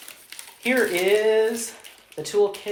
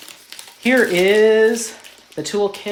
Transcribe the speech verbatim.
Here is the toolkit.